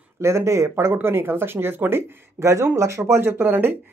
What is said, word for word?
లేదంటే పడగొట్టుకొని కన్స్ట్రక్షన్ చేసుకోండి. గజం లక్ష రూపాయలు చెప్తున్నారండి.